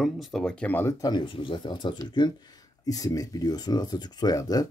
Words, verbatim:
Mustafa Kemal'i tanıyorsunuz zaten, Atatürk'ün ismi biliyorsunuz, Atatürk soyadı.